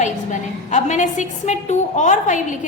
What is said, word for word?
Five बने। अब मैंने सिक्स में टू और फाइव लिखे